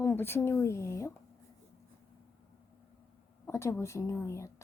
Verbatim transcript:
그럼 무슨 요일이에요? 어제 무슨 요일이었다?